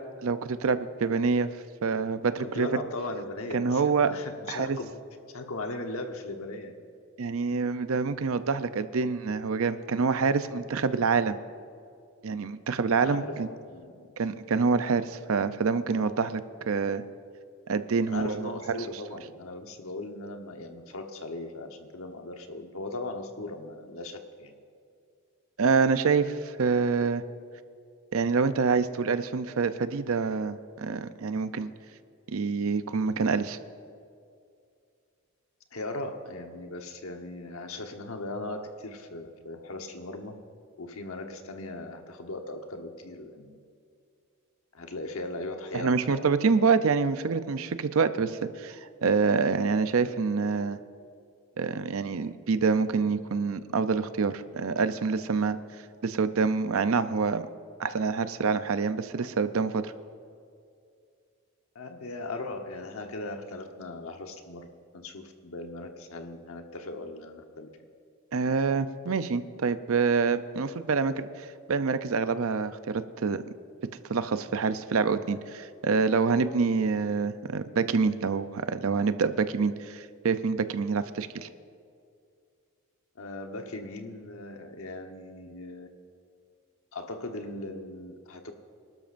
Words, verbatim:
لو كنت بتلعب بلبنية في باتريك لا كليفر، طبعا يابانية، كان مش هو مش هحكم حارس. مش هحكم عليه من اللعب في اليابانية. يعني ده ممكن يوضح لك قد ايه إن هو جامد. كان هو حارس منتخب العالم، يعني منتخب العالم عارف كان كان كان هو الحارس. ف... فده ممكن يوضح لك آه، قد ايه إن انا عارف ان هو هو حارس اسطوري طبعا، أسطوري. انا بس بقول ان انا ما يعني ما اتفرجتش عليه، فعشان كده ما اقدرش اقول. هو طبعا اسطورة ما لا شك يعني. آه، أنا شايف آه، يعني لو أنت عايز تقول أليسون ف... فدي ده آه، يعني ممكن يكون مكان أليسون. هي آراء يعني، بس يعني أنا شايف إن احنا ضيعنا وقت كتير في في حراسة المرمى، وفي مراكز تانية هتاخد وقت أكتر بكتير، لأن هتلاقي فيها لعيبة احنا مش ضحيات. مرتبطين بوقت، يعني من فكرة مش فكرة وقت بس. آه، يعني أنا شايف إن آه، آه، يعني بيدا ممكن يكون أفضل اختيار. آه، أليسون لسه ما لسه قدامه، يعني نعم هو أحسن حارس في العالم حاليا، بس لسه قدامه فترة. آه، هي آراء يعني، احنا كده اختلفنا على حراسة المرمى. هنشوف باقي المراكز هل هنتفق ولا هنختلف يعني. آه ماشي طيب. آه المفروض بقى الأماكن، بقى المراكز أغلبها اختيارات آه، بتتلخص في حارس في لاعب أو اتنين. آه لو هنبني آه باك يمين، لو لو هنبدأ باك يمين، شايف مين باك يمين يلعب في التشكيل؟ آه، باك يمين، آه، يعني آه، أعتقد ال... ال... هتبقى